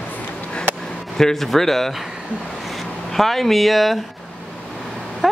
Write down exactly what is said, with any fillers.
There's Britta. Hi, Mia.